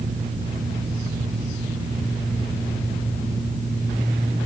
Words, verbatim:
(no speech)